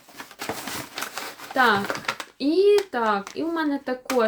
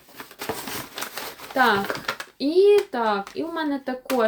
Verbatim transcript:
Так, і так, і у мене також